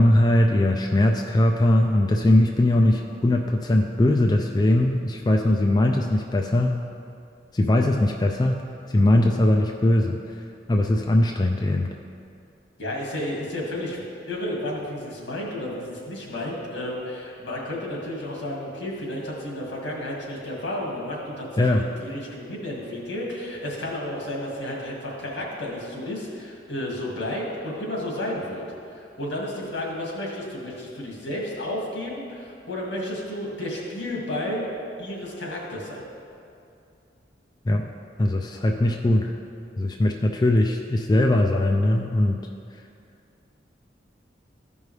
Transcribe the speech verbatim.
ihr Schmerzkörper. Und deswegen, ich bin ja auch nicht hundert Prozent böse deswegen. Ich weiß nur, sie meint es nicht besser. Sie weiß es nicht besser, sie meint es aber nicht böse. Aber es ist anstrengend eben. Ja, ist ja, ist ja völlig irrelevant, wie sie es meint oder wie sie es nicht meint. Äh, man könnte natürlich auch sagen, okay, vielleicht hat sie in der Vergangenheit schlechte Erfahrungen gemacht und hat sich ja. in die Richtung hin entwickelt. Es kann aber auch sein, dass sie halt einfach charakterlich so ist, äh, so bleibt und immer so sein wird. Und dann ist die Frage, was möchtest du? Möchtest du dich selbst aufgeben oder möchtest du der Spielball ihres Charakters sein? Ja, also es ist halt nicht gut. Also ich möchte natürlich ich selber sein, ne? Und